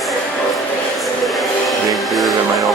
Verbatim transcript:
Big dude in my